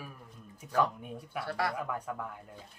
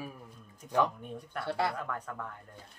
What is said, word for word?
สิบสองนิ้วสิบสามนิ้วสบายสบายเลย